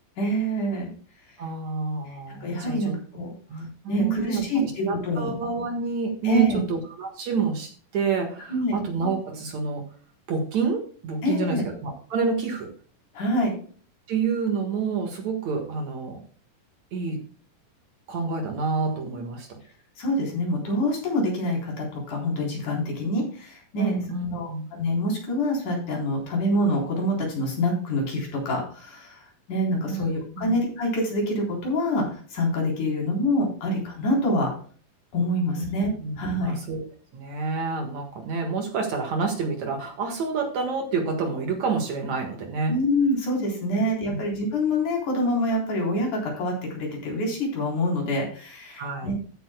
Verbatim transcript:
ええ。なんかああ、やはりなんじゃあちょっかこう、ね、苦うーん、やっぱしい自分親と側にね、ちょっええ。と話もして、はい。あとなおかつその募金募ええ。金じゃないすけど、ま、お金の寄付はい。ていうのもすごくあの、いい考えだなと思いました。そうですね、もうどうしてもできない方とか、ほんとに時間的に、ね、そうんうんの、うん。お金、もしくはそうやってあの、食べ物、子供たちのスナックの寄付とか、ね、なんかうんそういうおうん。金で解決できることは参加できるのもありかなとは思いまうんすね。うん、ま、はい。そうですね。なんかね、もしかしたら話してみたら、「あ、そうだったの」っていう方もいるかもしれないのでね。うーん、そうですね。で、やっぱり自分のね、子供もやっぱり親が関わってくれてて嬉しいとは思うので、ね。はい。